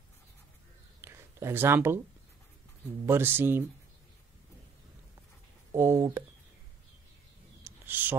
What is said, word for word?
तो एग्जाम्पल बरसीम, ओट,